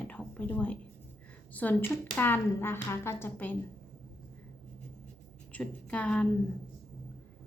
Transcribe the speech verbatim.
ดหกไปด้วยส่วนชุดกันนะคะก็จะเป็นชุดกัน